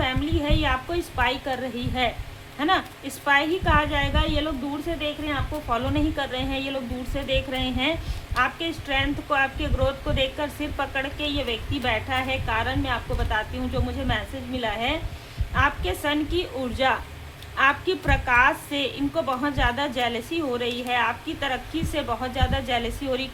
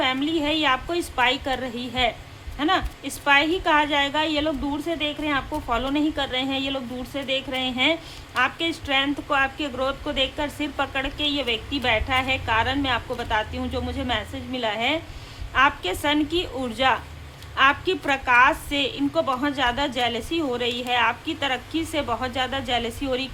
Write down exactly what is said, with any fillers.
Family है ये आपको स्पाई कर रही है, है ना, स्पाई ही कहा जाएगा। ये लोग दूर से देख रहे हैं, आपको फॉलो नहीं कर रहे हैं, ये लोग दूर से देख रहे हैं। आपके स्ट्रेंथ को, आपके ग्रोथ को देखकर सिर पकड़ के ये व्यक्ति बैठा है। कारण मैं आपको बताती हूँ, जो मुझे मैसेज मिला है, आपके सन की ऊर्जा, आपकी प्रकाश से इनको बहुत ज़्यादा जेलसी हो रही है, आपकी तरक्की से बहुत ज़्यादा जेलसी हो रही है।